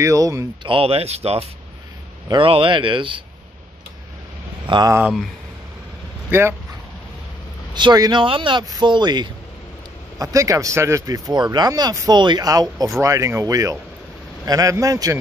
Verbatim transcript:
wheel and all that stuff. There, all that is. Um, yeah. So, you know, I'm not fully, I think I've said this before, but I'm not fully out of riding a wheel. And I've mentioned